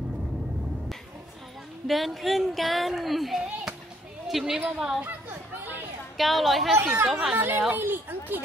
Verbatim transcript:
เดินขึ้นกันทริปนี้เบาๆเก้าร้อยห้าสิบก็ผ่านมาแล้ว